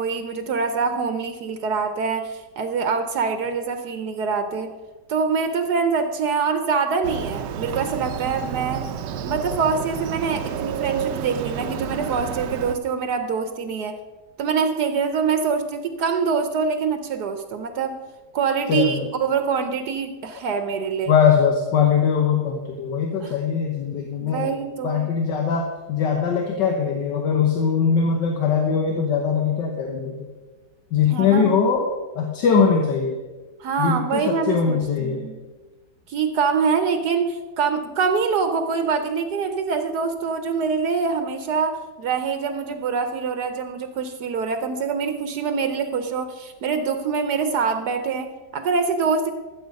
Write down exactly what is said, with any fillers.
कोई मुझे थोड़ा सा होमली फील कराते हैं, ऐसे आउटसाइडर जैसा फील नहीं कराते। तो मेरे तो फ्रेंड्स अच्छे हैं और ज़्यादा नहीं है, मेरे को ऐसा लगता है मैं मतलब फर्स्ट ईयर से मैंने इतनी फ्रेंडशिप देख ली ना कि जो मेरे फर्स्ट ईयर के दोस्त थे वो मेरा अब दोस्त ही नहीं है। तो मैंने ऐसे देख लिया, तो मैं सोचती हूँ कि कम दोस्त हो लेकिन अच्छे दोस्त हो, मतलब क्वालिटी चलो, ओवर क्वांटिटी है मेरे लिए। बस बस क्वालिटी ओवर क्वांटिटी वही तो चाहिए जिंदगी में। वही तो। क्वांटिटी ज्यादा ज्यादा लेके क्या करेंगे, अगर उस उनमें मतलब खराबी होगी तो ज्यादा लेके क्या करेंगे फिर? है जितने ना। भी हो अच्छे होने चाहिए, हाँ बिल्कुल वही मैं सच्चे भी होने सोचती हूँ चाहिए। कि कम है लेकिन कम कम ही लोगों को कोई बात नहीं, लेकिन एटलीस्ट ऐसे दोस्त हो जो मेरे लिए हमेशा रहे, जब मुझे बुरा फील हो रहा है, जब मुझे खुश फील हो रहा है, कम से कम मेरी खुशी में मेरे लिए खुश हो, मेरे दुख में मेरे साथ बैठे हैं। अगर ऐसे दोस्त